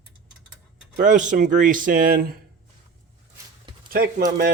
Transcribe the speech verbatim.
throw some grease in, take my measuring